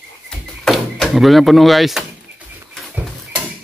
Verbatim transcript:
Mobilnya penuh guys.